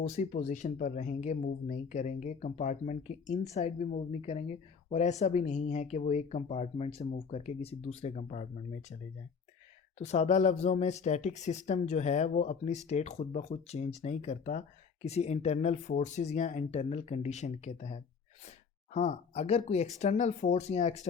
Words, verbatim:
उसी पोजीशन पर रहेंगे, मूव नहीं करेंगे, कंपार्टमेंट के इनसाइड भी मूव नहीं करेंगे और ऐसा भी नहीं है कि वो एक कंपार्टमेंट से मूव करके किसी दूसरे कंपार्टमेंट में चले जाएं। तो सादा लफ्ज़ों में स्टैटिक सिस्टम जो है वो अपनी स्टेट खुद ब खुद चेंज नहीं करता किसी इंटरनल फोर्सेस या इंटरनल कंडीशन के तहत। हाँ, अगर कोई एक्सटर्नल फोर्स या एक्सटर्नल